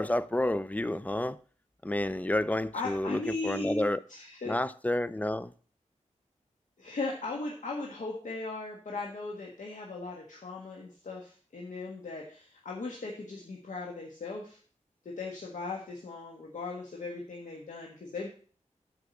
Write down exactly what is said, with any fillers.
are proud of you, huh? I mean, you're going I to I looking for mean, another master, no? I would I would hope they are, but I know that they have a lot of trauma and stuff in them that I wish they could just be proud of themselves that they've survived this long regardless of everything they've done because they've